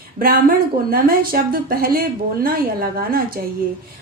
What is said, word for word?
ब्राह्मण को नमः शब्द पहले बोलना या लगाना चाहिए।